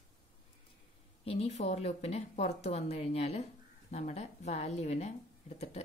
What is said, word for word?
ഇനി ഫോർ ലൂപ്പിന് പുറത്ത് വന്നു കഴിഞ്ഞാൽ നമ്മുടെ വാല്യൂവിനെ എടുത്തിട്ട്